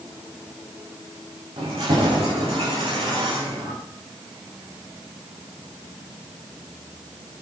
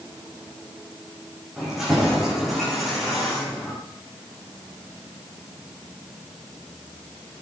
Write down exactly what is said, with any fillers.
(no speech)